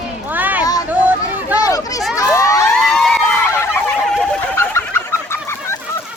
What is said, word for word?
One, two, three, go!